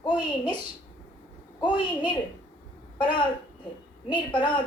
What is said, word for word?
कोई निश कोई निर पराध निरपराध